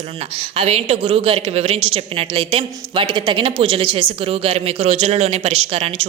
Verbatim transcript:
అవేంటో గురువుగారికి వివరించి చెప్పినట్లయితే వాటికి తగిన పూజలు చేసి గురువుగారు మీకు రోజులలోనే పరిష్కారాన్ని